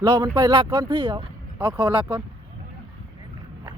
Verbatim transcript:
รอมันไปลักก่อนพี่เอาเอาเขาลักก่อน